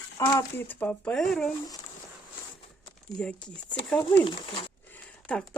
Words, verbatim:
А під папером якісь цікавинки. Так,